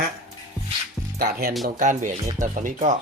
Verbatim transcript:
การแฮนด์ตรงก้านเบรกนี้แต่ตอนนี้ก็